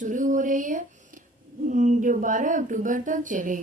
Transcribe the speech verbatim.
शुरू हो रही है जो बारह अक्टूबर तक चलेगी।